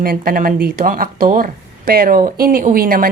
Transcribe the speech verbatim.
pa naman dito ang aktor. Pero iniuwi naman